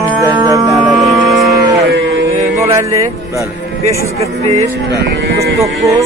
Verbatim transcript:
nol əlli, beş yüz qırx bir, qırx doqquz,